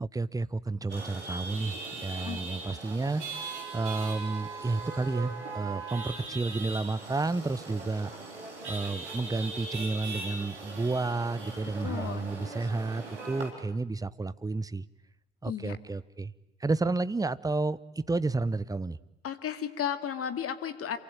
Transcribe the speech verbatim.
Oke oke, aku akan coba cara kamu nih dan yang pastinya, mmm, ya itu kali ya, eee, memperkecil jendela makan terus juga, eee, mengganti cemilan dengan buah gitu ya, dengan hal-hal yang lebih sehat itu kayaknya bisa aku lakuin sih. Oke Iya. oke oke. Ada saran lagi nggak atau itu aja saran dari kamu nih? Oke sih, Kak, kurang lebih aku itu